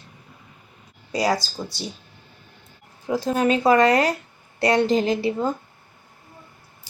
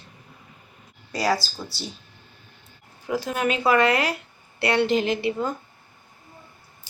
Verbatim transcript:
পেঁয়াজ কুচি। প্রথমে আমি কড়াইয়ে তেল ঢেলে দিব।